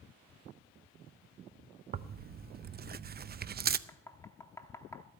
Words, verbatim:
(no speech)